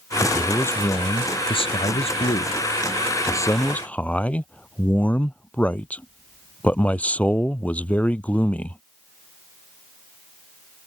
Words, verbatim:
The air was warm, the sky was blue, the sun was high, warm, bright, but my soul was very gloomy.